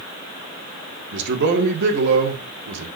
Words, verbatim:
Mister Bonamy Bigelow was a